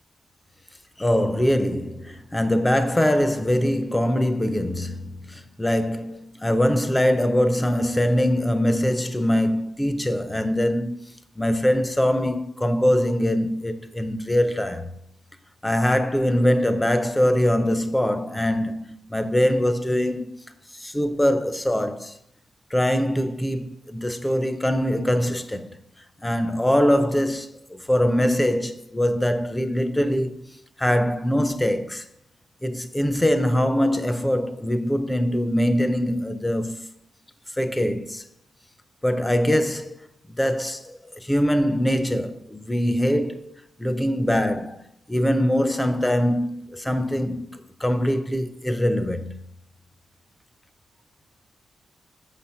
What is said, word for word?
Oh, really? And the backfire is very comedy begins. Like, I once lied about some, sending a message to my teacher, and then my friend saw me composing in it in real time. I had to invent a backstory on the spot, and my brain was doing super assaults, trying to keep the story con- consistent. And all of this for a message was that re- literally had no stakes. It's insane how much effort we put into maintaining uh, the f- facades. But I guess that's human nature. We hate looking bad, even more sometimes something completely irrelevant.